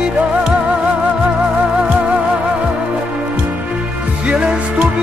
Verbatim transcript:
Si Él es tu vida.